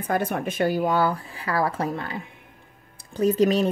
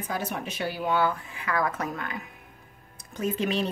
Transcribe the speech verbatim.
So I just want to show you all how I clean mine. Please give me any